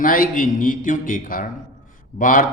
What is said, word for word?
बनाई गई नीतियों के कारण भारत